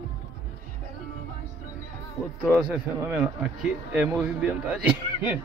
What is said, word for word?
O troço é fenomenal. Aqui é movimentadinho.